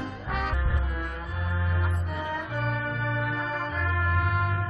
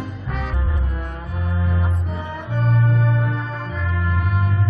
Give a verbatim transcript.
(no speech)